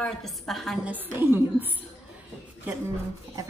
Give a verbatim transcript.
Just behind the scenes, getting everything